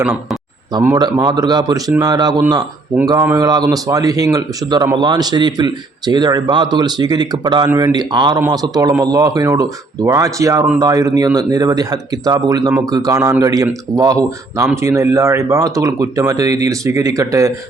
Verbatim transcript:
നമ്മുടെ മാതൃകാ പുരുഷന്മാരാകുന്ന മുൻഗാമികളാകുന്ന സ്വാലിഹീങ്ങൾ വിശുദ്ധ റമളാൻ ഷരീഫിൽ ചെയ്ത ഇബാദത്തുകൾ സ്വീകരിക്കപ്പെടാൻ വേണ്ടി ആറ് മാസത്തോളം അള്ളാഹുവിനോട് ദുആ ചെയ്യാറുണ്ടായിരുന്നു എന്ന് നിരവധി കിതാബുകളിൽ നമുക്ക് കാണാൻ കഴിയും. അള്ളാഹു നാം ചെയ്യുന്ന എല്ലാ ഇബാദത്തുകളും കുറ്റമറ്റ രീതിയിൽ സ്വീകരിക്കട്ടെ.